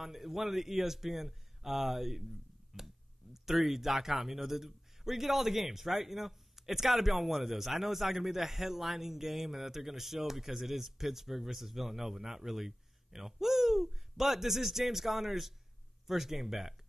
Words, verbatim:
on one of the E S P N uh, three dot com, you know, the, where you get all the games, right? You know, it's got to be on one of those. I know it's not going to be the headlining game and that they're going to show because it is Pittsburgh versus Villanova, not really, you know, woo! But this is James Conner's first game back.